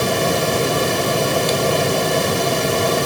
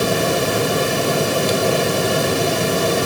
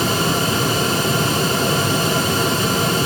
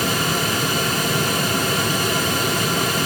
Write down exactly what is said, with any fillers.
(no speech)